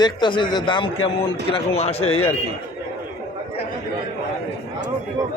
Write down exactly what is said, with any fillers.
দেখতেছি যে দাম কেমন কিরকম আসে এই আর কি।